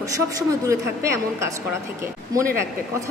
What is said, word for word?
সবসময় দূরে থাকবে এমন কাজ করা থেকে। মনে রাখবে কথা